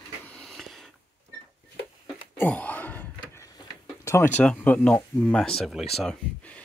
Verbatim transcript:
Oh, tighter, but not massively so.